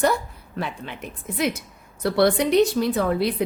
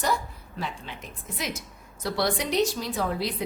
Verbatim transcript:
mathematics, is it? So percentage means always the